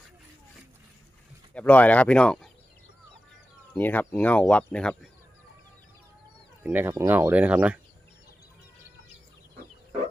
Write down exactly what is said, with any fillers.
เรียบร้อยแล้วครับพี่น้องนี่ครับเงาวับนะครับเห็นไหมครับเงาเลยนะครับนะ